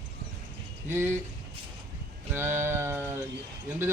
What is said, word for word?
ఈ ఎనిమిది